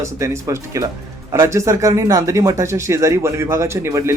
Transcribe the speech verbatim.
असं त्यांनी स्पष्ट केलं. राज्य सरकारने नांदणी मठाच्या शेजारी वन विभागाच्या निवडलेल्या